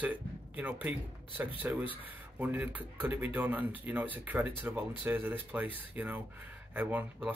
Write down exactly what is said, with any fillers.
to, you know, Pete, secretary, was wondering could it be done, and you know, it's a credit to the volunteers of this place. You know, everyone will have